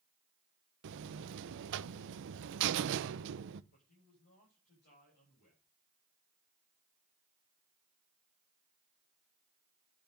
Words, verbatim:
But he was not to die unwept.